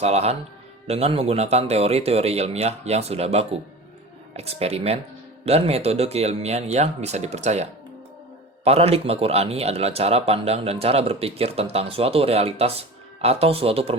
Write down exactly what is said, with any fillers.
kesalahan dengan menggunakan teori-teori ilmiah yang sudah baku, eksperimen, dan metode keilmian yang bisa dipercaya. Paradigma Qur'ani adalah cara pandang dan cara berpikir tentang suatu realitas atau suatu permasalahan